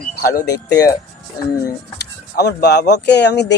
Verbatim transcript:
ভালো দেখতে। আমার বাবাকে আমি